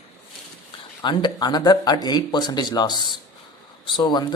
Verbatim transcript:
and another at eight percent loss. So வந்து